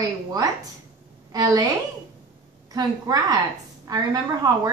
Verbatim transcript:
Wait, what? L A? Congrats. I remember how I worked